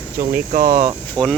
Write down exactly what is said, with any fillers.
ช่วงนี้ก็ฝน